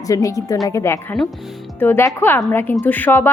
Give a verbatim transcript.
জন্যই কিন্তু ওনাকে দেখানো। তো দেখো আমরা কিন্তু সবাই